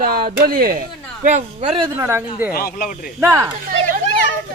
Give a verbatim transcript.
ஜோலி வருவதுனாடா அங்கிருந்து